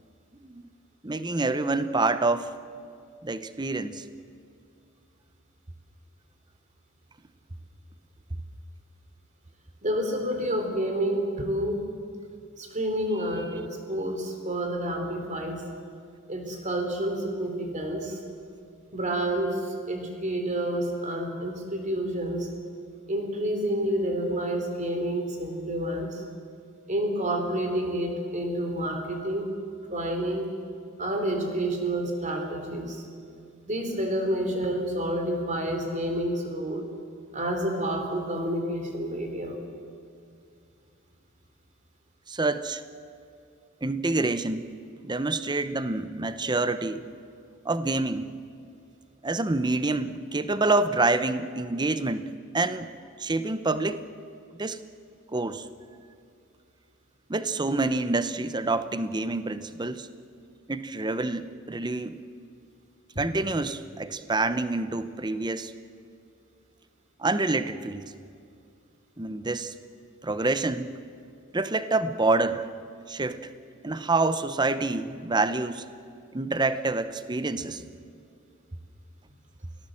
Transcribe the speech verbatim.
making everyone part of the experience. The visibility of gaming through streaming and exports further amplifies its cultural significance. Brands, educators, and institutions increasingly recognize gaming's influence, incorporating it into marketing, training, and educational strategies. This recognition solidifies gaming's role as a powerful communication medium. Such integration demonstrates the maturity of gaming as a medium capable of driving engagement and shaping public discourse. With so many industries adopting gaming principles, it revel- really continues expanding into previous unrelated fields. I mean, this progression reflects a broader shift in how society values interactive experiences.